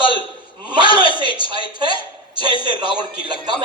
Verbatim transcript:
कल मानो ऐसे छाए थे जैसे रावण की लंका में